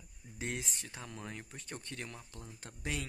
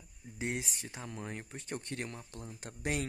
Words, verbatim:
deste tamanho, porque eu queria uma planta bem